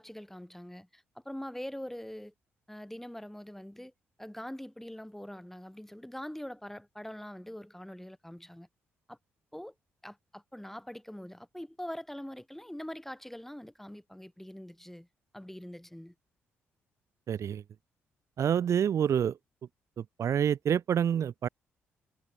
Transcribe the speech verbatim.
காட்சிகள் காமிச்சாங்க. அப்புறமா வேற ஒரு அ தினம் வரும்போது வந்து, அ காந்தி இப்படியெல்லாம் போராடினாங்க அப்படின்னு சொல்லிட்டு, காந்தியோட பர படம்லாம் வந்து ஒரு காணொளியில காமிச்சாங்க. அப்போ அப் அப்போ நான் படிக்கும்போது, அப்ப இப்ப வர தலைமுறைக்கெல்லாம் இந்த மாரி காட்சிகள்லாம் வந்து காமிப்பாங்க. இப்படி இருந்துச்சு, அப்படி இருந்துச்சுன்னு. சரி. அதாவது ஒரு பழைய திரைப்படங்க